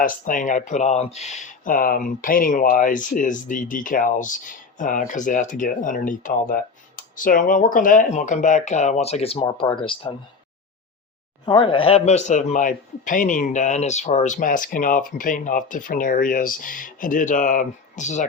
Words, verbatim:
last thing I put on um, painting wise is the decals, because uh, they have to get underneath all that. So I'm going to work on that, and we'll come back uh, once I get some more progress done. All right, I have most of my painting done as far as masking off and painting off different areas. I did, uh, this is